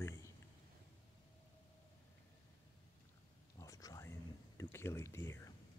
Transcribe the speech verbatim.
of trying to kill a deer.